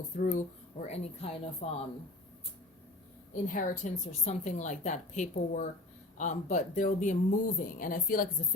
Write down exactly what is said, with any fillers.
through, or any kind of um, inheritance or something like that, paperwork. Um, but there will be a moving, and I feel like it's a